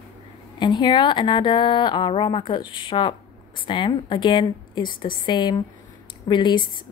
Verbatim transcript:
And here another uh, Raw Market Shop stamp. Again, it's the same release